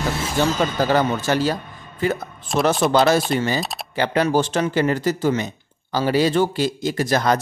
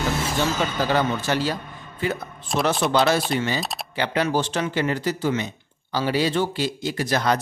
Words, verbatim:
जमकर तगड़ा मोर्चा लिया। फिर सोलह सौ बारह ईस्वी में कैप्टन बोस्टन के नेतृत्व में अंग्रेजों के एक जहाज